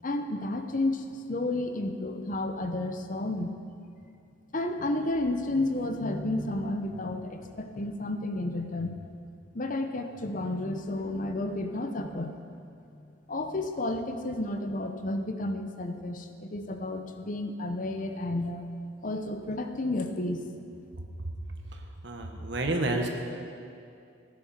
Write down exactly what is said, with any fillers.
And that change slowly improved how others saw me. And another instance was helping someone without expecting something in return. But I kept boundaries so my work did not suffer. Office politics is not about uh, becoming selfish, it is about being aware and uh, also protecting your peace. Uh, very well